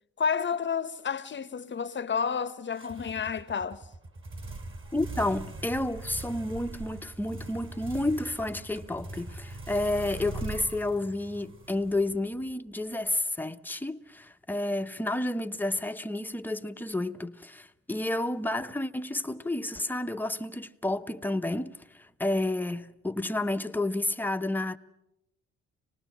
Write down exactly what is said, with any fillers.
Quais outros artistas que você gosta de acompanhar e tal? Então, eu sou muito, muito, muito, muito, muito fã de K-pop. É, eu comecei a ouvir em dois mil e dezessete, é, final de dois mil e dezessete, início de dois mil e dezoito. E eu basicamente escuto isso, sabe? Eu gosto muito de pop também. É, ultimamente eu tô viciada na